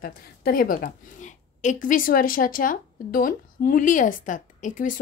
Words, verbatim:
तर हे बघा, एकवीस वर्षाच्या दोन मुली असतात. एकवीस